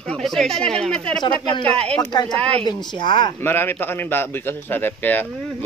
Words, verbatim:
Search na lang. Masarap na pagkain. Pagkain sa probinsya. Marami pa kaming baboy kasi sa rep, kaya